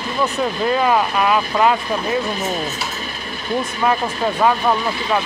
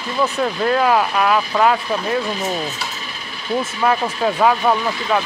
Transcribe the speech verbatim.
Aqui você vê a, a prática mesmo no curso de máquinas pesadas, aluno aqui da